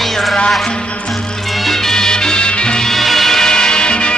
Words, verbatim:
รัก